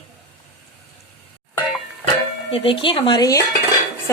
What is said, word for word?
ये देखिए हमारे ये